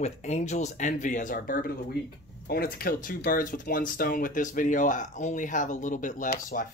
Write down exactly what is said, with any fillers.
with Angel's Envy as our bourbon of the week. I wanted to kill two birds with one stone with this video. I only have a little bit left, so I